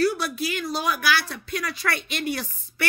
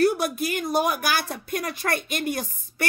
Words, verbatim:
You begin, Lord God, to penetrate into your spirit.